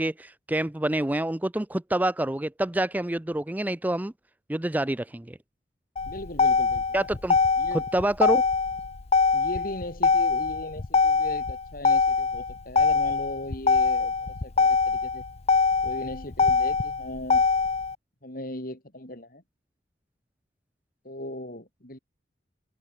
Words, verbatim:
के कैंप बने हुए हैं उनको तुम खुद तबाह करोगे, तब जाके हम युद्ध रोकेंगे, नहीं तो हम युद्ध जारी रखेंगे। बिल्कुल बिल्कुल बिल्कुल। या तो तुम ये खुद तबाह करो। ये भी इनिशिएटिव ये इनिशिएटिव भी एक अच्छा इनिशिएटिव हो सकता है, अगर मान लो ये भारत सरकार इस तरीके से कोई इनिशिएटिव ले कि हाँ हमें ये ख़त्म करना है, तो बिल्कुल